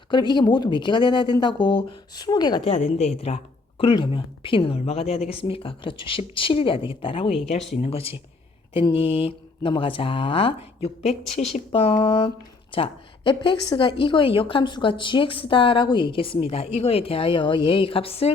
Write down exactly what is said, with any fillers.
그럼 이게 모두 몇 개가 돼야 된다고? 스무 개가 돼야 된대, 얘들아. 그러려면 P는 얼마가 돼야 되겠습니까? 그렇죠. 십칠이 돼야 되겠다라고 얘기할 수 있는 거지. 됐니? 넘어가자. 육백칠십 번. 자, 에프엑스가 이거의 역함수가 지엑스다라고 얘기했습니다. 이거에 대하여 얘의 값을